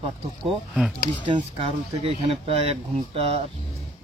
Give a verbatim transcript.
পার্থক্য। ডিস্টেন্স কারোর থেকে এখানে প্রায় এক ঘন্টা